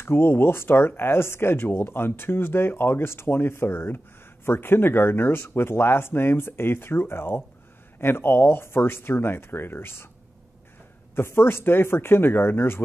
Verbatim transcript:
School will start as scheduled on Tuesday, August twenty-third for kindergartners with last names A through L and all first through ninth graders. The first day for kindergartners